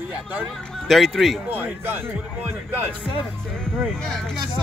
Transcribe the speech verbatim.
Yeah, thirty? thirty-three. Come on, you're done. twenty-one, you're done. seven, three.